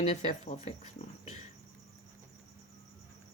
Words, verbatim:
minus f of x naught.